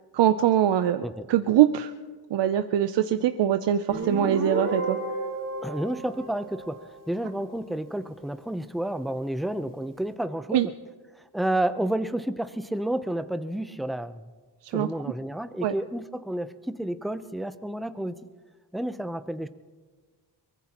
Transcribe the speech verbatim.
Quand en tant, heu, Mmh mh. que groupe, on va dire, que de société, qu'on retienne forcément les erreurs et toi? Non, je suis un peu pareil que toi. Déjà, je me rends compte qu'à l'école, quand on apprend l'histoire, bah, on est jeune, donc on n'y connaît pas grand-chose. Oui. Heu, on voit les choses superficiellement, puis on n'a pas de vue sur la Sur sur le monde en l'ensemble? général et Ouais. qu'une fois qu'on a f quitté l'école, c'est à ce moment-là qu'on se dit: «Ouais, mais ça me rappelle des ch»